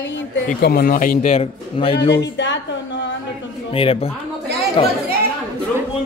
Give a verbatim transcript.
Inter. Y como no hay Inter, no hay luz. Mire pues.